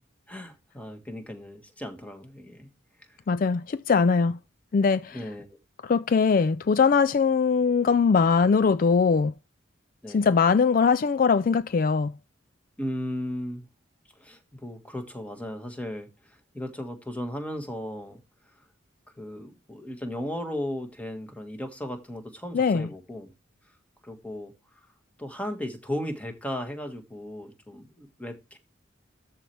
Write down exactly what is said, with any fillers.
아 그니깐요. 쉽지 않더라고요 이게. 맞아요. 쉽지 않아요. 근데 네. 그렇게 도전하신 것만으로도 진짜 네. 많은 걸 하신 거라고 생각해요. 음. 뭐 그렇죠. 맞아요. 사실 이것저것 도전하면서 그 뭐 일단 영어로 된 그런 이력서 같은 것도 처음 작성해 네. 보고 그리고 또 하는데 이제 '도움이 될까?' 해 가지고 좀 웹 캐